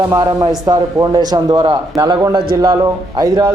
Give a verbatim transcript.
మారమ్మ ఇస్తారు ఫౌండేషన్ ద్వారా నల్గొండ జిల్లాలో హైదరాబాద్